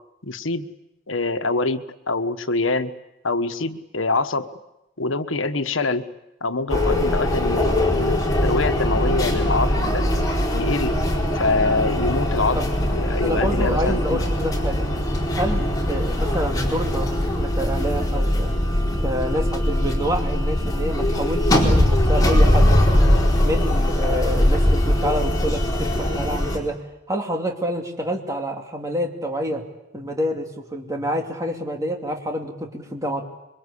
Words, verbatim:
يصيب وريد او شريان او يصيب عصب، وده ممكن يؤدي لشلل او ممكن يؤدي لغايه الترويه الدمويه للعظم يقل فيموت العضل. يبقى كده عايز اقول حاجه، هل مثلا دورنا كاعلام او كناس عشان نوعي الناس ان هي ما تحاولش تشتغل اي حد من الناس اللي بتتعالى وتقول لك تدفع انا اعمل كذا، هل حضرتك فعلا اشتغلت على حملات توعيه في المدارس وفي الجامعات لحاجه شبه ديت؟ انا عارف حضرتك دكتور كبير في الجامعه.